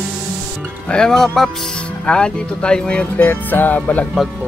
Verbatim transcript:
Ayan mga paps, andito tayo ngayon ulit sa Balagbag po.